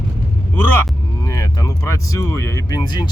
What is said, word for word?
Ура! Ні, та ну працює, і бензин